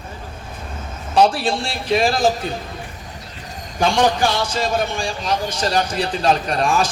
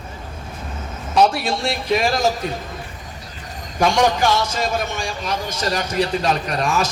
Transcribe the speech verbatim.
അത് ഇന്ന് കേരളത്തിൽ നമ്മളൊക്കെ ആശയപരമായ ആദർശ രാഷ്ട്രീയത്തിന്റെ ആൾക്കാർ